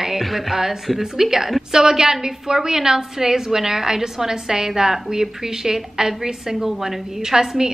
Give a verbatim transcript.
with us this weekend. So again, before we announce today's winner, I just want to say that we appreciate every single one of you. Trust me,